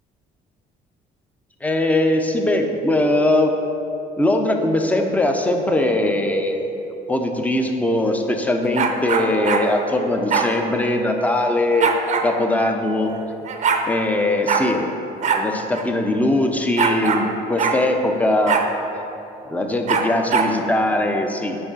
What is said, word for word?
Eh, sì, beh, eh, Londra come sempre ha sempre un po' di turismo, specialmente attorno a dicembre, Natale, Capodanno. Eh, sì, è una città piena di luci, in quest'epoca la gente piace visitare, sì.